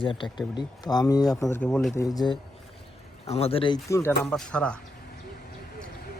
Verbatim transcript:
যে একটা অ্যাক্টিভিটি। তো আমি আপনাদেরকে বলে দিই যে আমাদের এই তিনটা নাম্বার ছাড়া